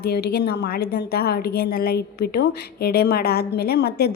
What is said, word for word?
ದೇವರಿಗೆ ನಾವು ಮಾಡಿದಂತಹ ಅಡುಗೆನೆಲ್ಲ ಇಟ್ಬಿಟ್ಟು ಎಡೆ ಮಾಡಾದಮೇಲೆ ಮತ್ತೆ